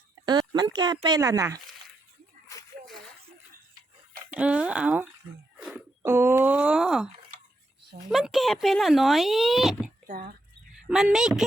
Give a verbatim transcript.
เออมันแก่ไปละน่ะเออเอาโอ้มันแก่ไปละน้อยมันไม่